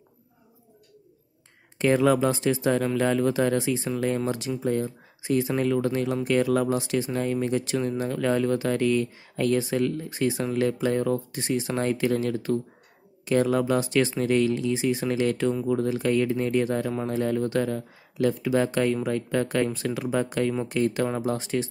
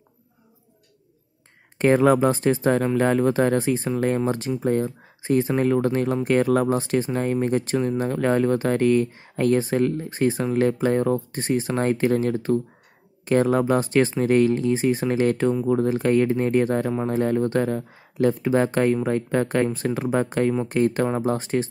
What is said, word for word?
Kerala Blasters താരം ലാലുവ താര സീസണിലെ emerging player. സീസണിലുടനീളം Kerala ബ്ലാസ്റ്റേഴ്സിനായി മികച്ചു നിന്ന ലാലുവ താരയെ ഐ എസ് എൽ സീസണിലെ പ്ലെയർ ഓഫ് ദി സീസണായി തിരഞ്ഞെടുത്തു. കേരള ബ്ലാസ്റ്റേഴ്സ് നിരയിൽ ഈ സീസണിൽ ഏറ്റവും കൂടുതൽ കയ്യടി നേടിയ താരമാണ് ലാലുവ താര. ലെഫ്റ്റ് ബാക്കായും റൈറ്റ് ബാക്കായും സെൻട്രൽ ബാക്കായും ഒക്കെ ഇത്തവണ ബ്ലാസ്റ്റേഴ്സ്